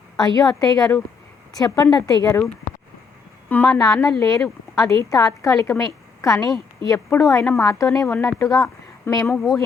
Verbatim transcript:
అయ్యో అత్తయ్య గారు, చెప్పండి అత్తయ్య గారు. మా నాన్న లేరు, అది తాత్కాలికమే, కానీ ఎప్పుడు ఆయన మాతోనే ఉన్నట్టుగా మేము ఊహి